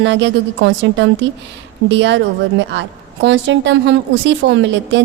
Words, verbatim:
आ गया क्योंकि constant term थी, डी आर ओवर में आर। कांस्टेंट टर्म हम उसी फॉर्म में लेते हैं